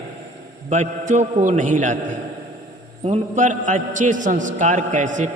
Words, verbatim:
बच्चों को नहीं लाते, उन पर अच्छे संस्कार कैसे